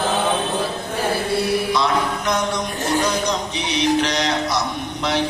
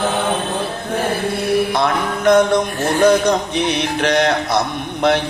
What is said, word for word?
அண்ணலும் உலகம் ஈன்ற அம்மையும்